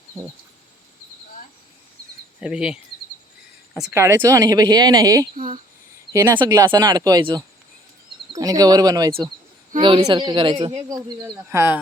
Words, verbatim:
हो हे हे असं काढायचं आणि हे हे आहे ना हे हे ना असं ग्लासानं अडकवायचं आणि गवर बनवायचं गौरीसारखं करायचं हा.